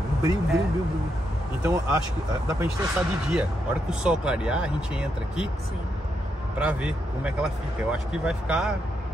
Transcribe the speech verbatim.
Brilho, brilho, brilho, brilho. Então acho que dá pra gente testar de dia. A hora que o sol clarear, a gente entra aqui. Sim. Pra ver como é que ela fica. Eu acho que vai ficar